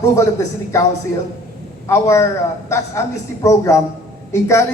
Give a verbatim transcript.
approval of the City Council, our uh, tax amnesty program encourages